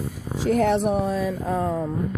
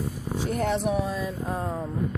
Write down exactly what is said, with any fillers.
She has on um,